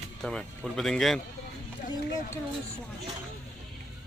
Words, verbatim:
تمام. والباذنجان؟ باذنجان كيلو ونص وعشرة.